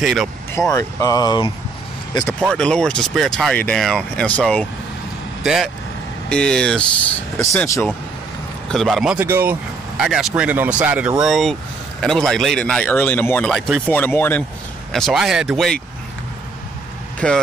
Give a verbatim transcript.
the part, um, it's the part that lowers the spare tire down. And so that is essential, because about a month ago, I got stranded on the side of the road, and it was like late at night, early in the morning, like three, four in the morning. And so I had to wait, because